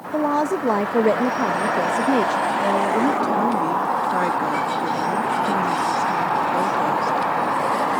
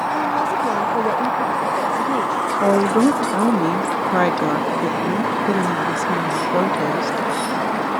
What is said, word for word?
Terazi kıyafetleri inkarnat today. Oh, don't tell me, cried Dot quickly, putting his hands both ways.